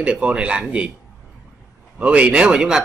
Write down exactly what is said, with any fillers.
đề khô này làm cái gì? Bởi vì nếu mà chúng ta